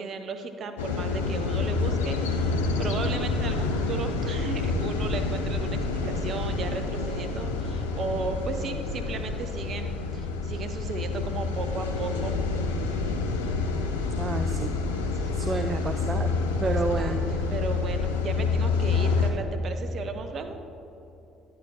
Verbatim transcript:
tienen lógica, por más de que uno le busque, probablemente en algún futuro uno le encuentre alguna explicación ya retrocediendo, o pues sí, simplemente siguen, siguen sucediendo como poco a poco. Ah, sí, suele pasar, pero bueno. Pero bueno, ya me tengo que ir, Carla, ¿te parece si hablamos luego?